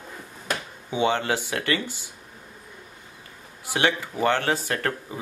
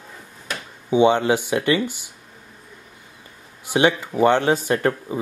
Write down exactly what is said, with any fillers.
wireless settings, select wireless setup